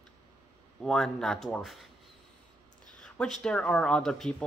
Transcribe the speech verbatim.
one uh, dwarf, which there are other people